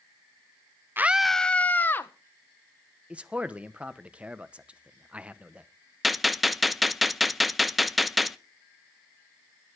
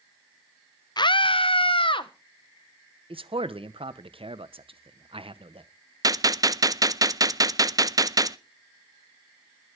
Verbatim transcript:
Ah! It's horridly improper to care about such a thing, I have no doubt.